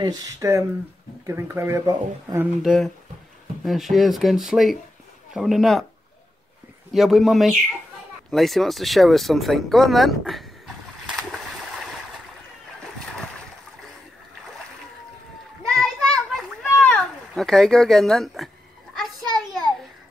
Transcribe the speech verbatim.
Finished um, giving Chloe a bottle, and uh, there she is, going to sleep, having a nap. Yeah, with Mummy. Lacey wants to show us something. Go on then. No, that was wrong. Okay, go again then. I'll show you.